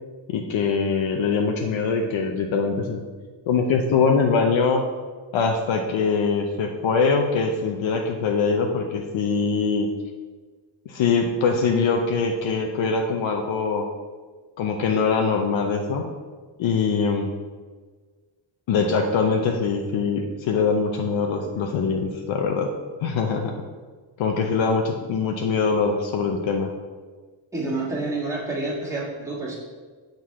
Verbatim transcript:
y que le dio mucho miedo y que literalmente se como que estuvo en el baño hasta que se fue o que sintiera que se había ido, porque sí sí, pues sí vio que que que era como algo como que no era normal eso. Y, mm, de hecho, actualmente sí sí sí le dan mucho miedo los los aliens, la verdad. Como que sí le da mucho mucho miedo hablar sobre el tema. ¿Y tú no has tenido ninguna experiencia tú